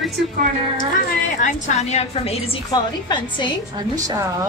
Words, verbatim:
YouTube corner. Hi, I'm Tanya from A to Z Quality Fencing. I'm Michelle.